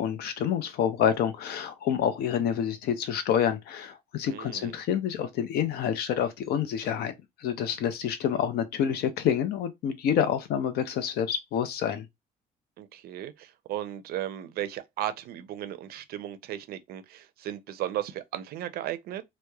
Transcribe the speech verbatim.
und Stimmungsvorbereitung, um auch ihre Nervosität zu steuern. Und sie Mhm. konzentrieren sich auf den Inhalt statt auf die Unsicherheiten. Also das lässt die Stimme auch natürlicher klingen und mit jeder Aufnahme wächst das Selbstbewusstsein. Okay. Und, ähm, welche Atemübungen und Stimmungstechniken sind besonders für Anfänger geeignet?